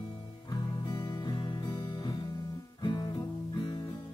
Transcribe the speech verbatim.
(no speech)